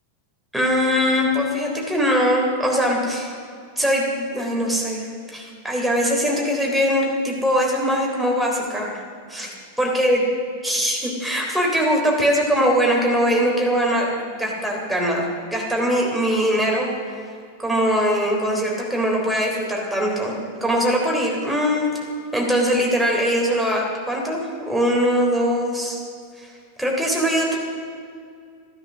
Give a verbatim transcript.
Mm, pues fíjate que no, o sea, soy, ay, no sé. Ay, a veces siento que soy bien, tipo, eso es más como básica. Porque, porque justo pienso como, bueno, que no, voy- no quiero ganar, gastar, ganar, gastar mi, mi dinero como en conciertos que no lo pueda disfrutar tanto, como solo por ir. Mm, entonces, literal, he ido solo a, ¿cuánto? Uno, dos, creo que solo he ido